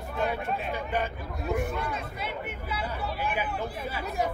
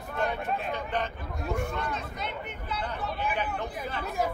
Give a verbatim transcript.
Step back. You, you, you, you,